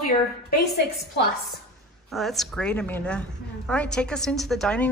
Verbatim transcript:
your basics plus. Oh, that's great, Amanda. Yeah. All right, take us into the dining room.